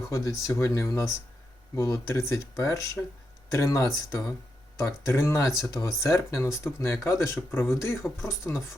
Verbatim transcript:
Виходить, сьогодні у нас було тридцять перше, тринадцятого, так, тринадцятого серпня наступний Екадеш, проведи його просто на